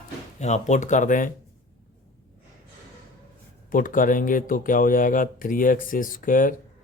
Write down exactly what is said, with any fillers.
यहाँ पुट कर दें, पुट करेंगे तो क्या हो जाएगा थ्री एक्स स्क्वायर